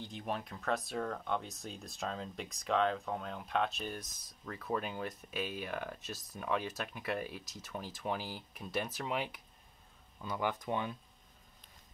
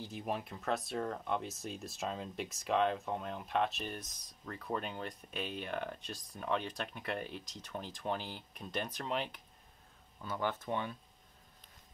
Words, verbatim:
E D one compressor, obviously the Strymon Big Sky with all my own patches, recording with a uh, just an Audio-Technica A T twenty twenty condenser mic on the left one.